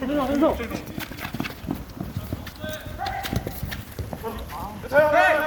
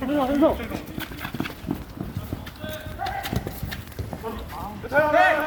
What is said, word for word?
아,